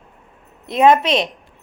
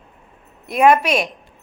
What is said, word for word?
You happy?